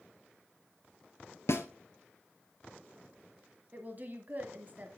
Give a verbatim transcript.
It will do you good instead of